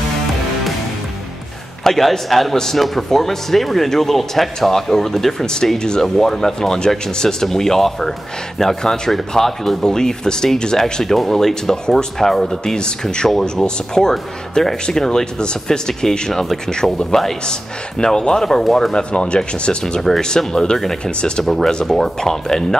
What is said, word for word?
Hi guys, Adam with Snow Performance. Today we're going to do a little tech talk over the different stages of water methanol injection system we offer. Now, contrary to popular belief, the stages actually don't relate to the horsepower that these controllers will support. They're actually going to relate to the sophistication of the control device. Now, a lot of our water methanol injection systems are very similar. They're going to consist of a reservoir, pump, and nozzle.